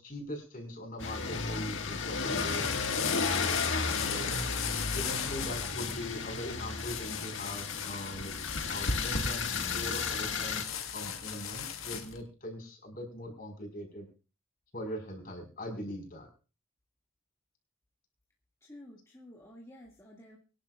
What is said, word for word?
cheapest things on the market for you to get away from eventually that would be a very harmful thing to have uh, like uh, incense, four or five times uh, in a month would make things a bit more complicated for your health. I, I believe that. True, true. Oh, yes. Uh, there.